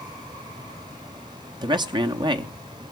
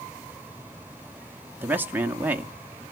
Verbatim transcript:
The rest ran away.